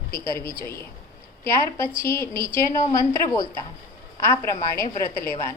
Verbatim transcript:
કરવી જોઈએ. ત્યાર પછી નીચેનો મંત્ર બોલતા આ પ્રમાણે વ્રત લેવાનું.